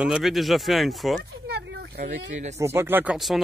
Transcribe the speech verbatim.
On avait déjà fait un une fois. Avec les élastiques. Faut pas que la corde s'en